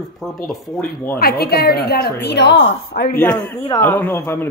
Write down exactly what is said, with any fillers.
Purple to forty-one. I Welcome think I already back, got a lead off. I already yeah. got a lead off. I don't know if I'm going to